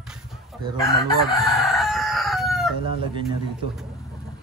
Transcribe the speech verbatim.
Pero maluwag. Kailangan lagyan niya rito.